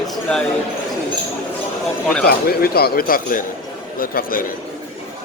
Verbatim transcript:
Like, we talk, we, we talk, we talk later. We'll talk later.